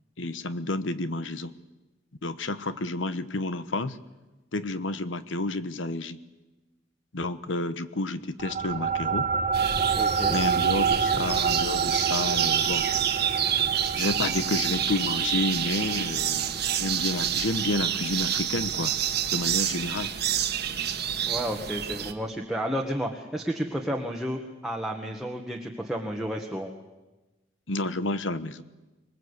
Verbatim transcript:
et ça me donne des démangeaisons. Donc, chaque fois que je mange depuis mon enfance, dès que je mange le maquereau, j'ai des allergies. Donc, euh, du coup, je déteste le maquereau. Mais en dehors de ça, en dehors de ça, euh, bon, je ne vais pas dire que je vais tout manger, mais euh, j'aime bien, la, j'aime bien la cuisine africaine, quoi, de manière générale. Wow, c'est c'est vraiment super. Alors dis-moi, est-ce que tu préfères manger à la maison ou bien tu préfères manger au restaurant? Non, je mange à la maison.